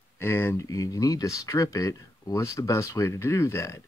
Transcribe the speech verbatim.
and you need to strip it. What's the best way to do that?